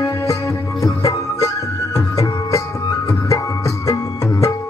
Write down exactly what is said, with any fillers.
(no speech)